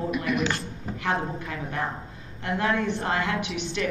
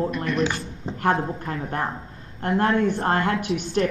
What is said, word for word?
Importantly was how the book came about, and that is I had to step